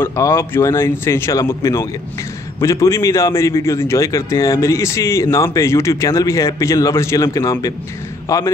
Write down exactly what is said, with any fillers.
और आप जो है ना इनसे इंशाल्लाह मुतमिन होंगे। मुझे पूरी उम्मीद है आप मेरी वीडियोज़ इंजॉय करते हैं। मेरी इसी नाम पे यूट्यूब चैनल भी है, पिजन लवर्स चैनल के नाम पे। आप